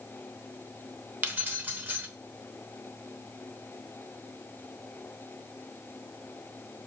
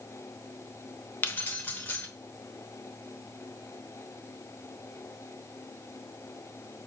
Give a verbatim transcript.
(no speech)